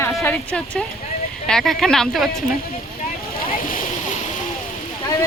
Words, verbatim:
আসার ইচ্ছা হচ্ছে, একা একা নামতে পারছি না।